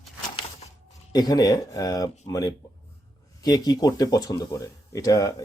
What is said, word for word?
এখানে মানে কে কি করতে পছন্দ করে এটা